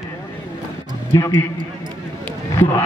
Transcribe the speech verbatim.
Yogi.